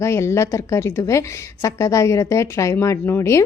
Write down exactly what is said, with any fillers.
ಎಲ್ಲ ತರಕಾರಿದುವೆ ಸಕ್ಕತ್ತಾಗಿರುತ್ತೆ, ಟ್ರೈ ಮಾಡಿ ನೋಡಿ.